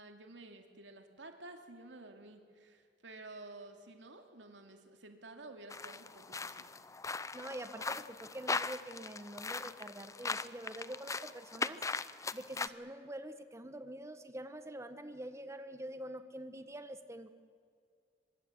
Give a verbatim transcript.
Yo me estiré las patas y yo me dormí. Pero si no, no mames, sentada hubiera estado. No, y aparte que te toquen en donde recargarte y así, de verdad yo conozco personas de que se suben a un vuelo y se quedan dormidos y ya nomás se levantan y ya llegaron y yo digo, no, qué envidia les tengo.